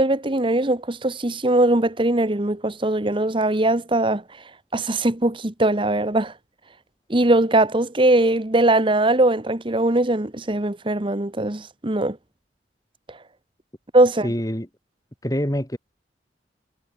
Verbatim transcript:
Los veterinarios son costosísimos, un veterinario es muy costoso, yo no sabía hasta, hasta hace poquito, la verdad. Y los gatos que de la nada lo ven tranquilo a uno y se, se enferman, entonces no, no sé. Sí, créeme que